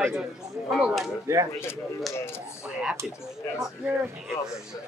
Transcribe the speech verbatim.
I'm eleven. Yeah. What happened?